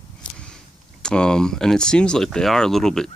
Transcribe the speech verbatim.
Um, and it seems like they are a little bit